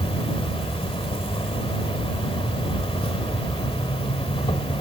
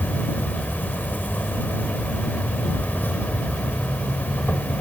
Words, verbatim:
(no speech)